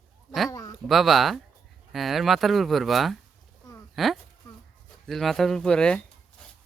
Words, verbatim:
হ্যাঁ বাবা হ্যাঁ ওর মাথার উপর পড়বা হ্যাঁ মাথার উপর পরে